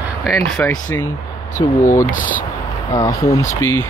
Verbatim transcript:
and facing towards uh, Hornsby